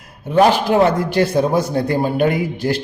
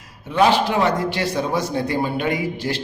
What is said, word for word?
राष्ट्रवादीचे सर्वच नेते मंडळी, ज्येष्ठ